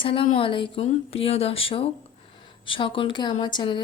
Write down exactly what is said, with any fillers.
আসসালামু আলাইকুম প্রিয় দর্শক সকলকে আমার চ্যানেলে